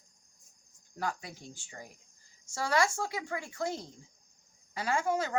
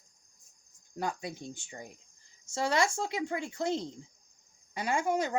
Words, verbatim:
not thinking straight. So that's looking pretty clean. And I've only